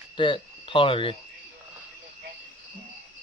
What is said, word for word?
တဲ့ထောင်းလိုက်လေ